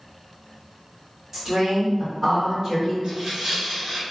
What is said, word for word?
Strain of all the jerky